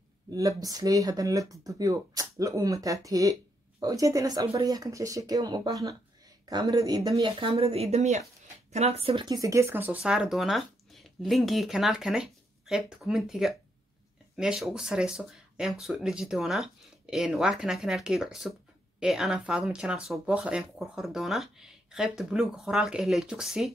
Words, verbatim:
لبس ليه هذا لا تدبيو لا ومتاتي وجيت ناس البريه كان كشيكي وما باهنا كاميرا ايدميه كاميرا ايدميه كانالك صبركيسا جيس كان سو سار دونا لينكي كانالكنه قيبت كومنتيغا meesha ugu sareyso ayaan ku soo dhigi doonaa een waa kana kanaalkayga cusub ee ana Faadimo channel soo booqda ayaan ku kor doonaa qaybta buluuga qoraalka ee la jugsi